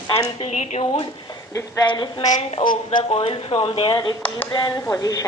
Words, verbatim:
amplitude displacement of the coil from their equilibrium position.